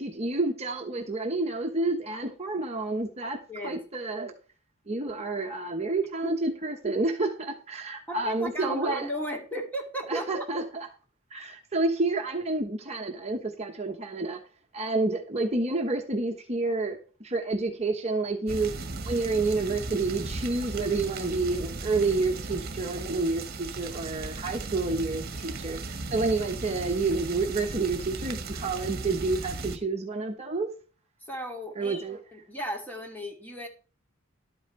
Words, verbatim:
you've dealt with runny noses and hormones. That's yes. quite the, you are a very talented person. um, like so when, so here I'm in Canada, in Saskatchewan, Canada. And like the universities here for education, like you, when you're in university, you choose whether you want to be an early years teacher or middle years teacher or high school years teacher. So when you went to university or teachers college, did you have to choose one of those? So, in, yeah, so in the U S